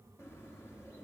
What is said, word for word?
(no speech)